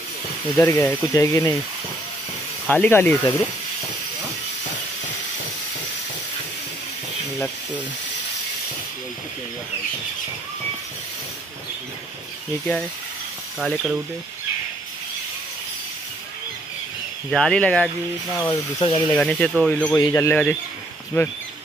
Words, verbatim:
इधर गया है, कुछ है कि नहीं? खाली खाली है सब रे। ये क्या है? काले करूटे जाली लगा दी इतना, और दूसरा जाली लगाने से तो ये लोग को ये जाली लगा दी, इसमें